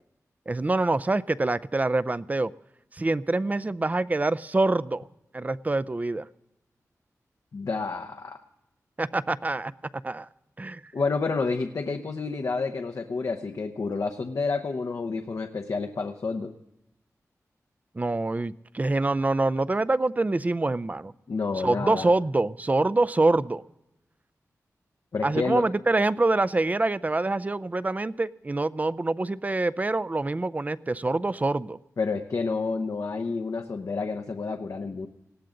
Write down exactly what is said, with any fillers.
Es, no, no, no, sabes que te la, que te la replanteo. Si en tres meses vas a quedar sordo el resto de tu vida. Da. Bueno, pero nos dijiste que hay posibilidad de que no se cure, así que curo la sordera con unos audífonos especiales para los sordos. No, que no, no, no, no te metas con tecnicismos, hermano. No, sordo, nada. sordo, sordo, sordo. Pero así como no... metiste el ejemplo de la ceguera que te va a dejar ciego completamente y no, no, no pusiste pero, lo mismo con este, sordo, sordo. Pero es que no, no hay una sordera que no se pueda curar en el mundo.